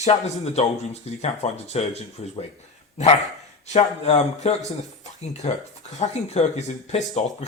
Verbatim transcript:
Shatner's in the doldrums because he can't find detergent for his wig. Now, Shat- um, Kirk's in the fucking Kirk. Fucking Kirk is pissed off